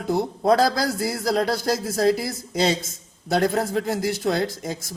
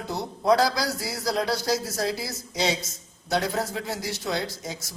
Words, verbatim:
to, what happens is, let us take this height is x, the difference between these two heights x